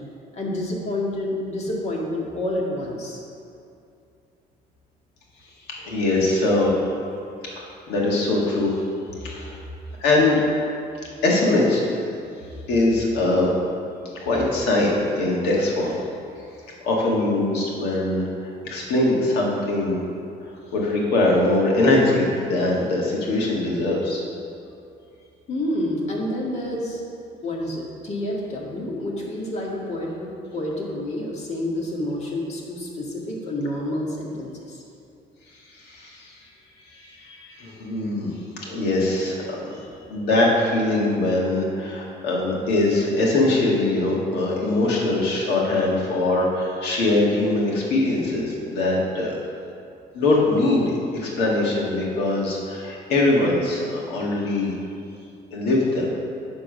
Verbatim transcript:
and disappointed, disappointment all at once. Yes, um, that is so true. And S M S is a quiet sign in text form, often used when explaining something would require more energy than the situation deserves. Hmm. And then there's what is it? T F W, which feels like a poet, poetic way of saying this emotion is too specific for normal sentences. Mm, yes, um, that feeling when um, is essentially, you know, uh, emotional shorthand for shared human experiences that uh, don't need explanation because everyone's uh, already lived them.